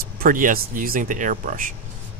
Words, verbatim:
pretty as using the airbrush.